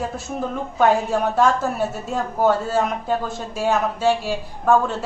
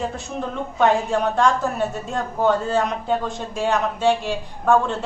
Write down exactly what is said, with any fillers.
একটা সুন্দর লুক পাই, যে আমার দাঁত দিয়া কয় যে আমার টাকা পয়সা দেয়, আমার দেখে বাবুরে